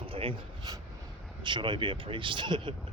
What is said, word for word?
Should I be a priest?